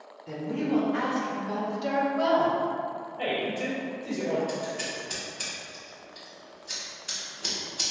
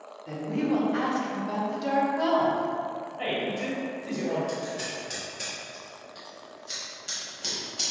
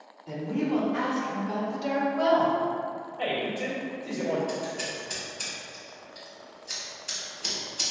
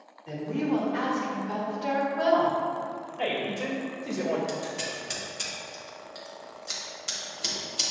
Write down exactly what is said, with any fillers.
Then we will ask him about the dark well. Hey, Ethan, this is your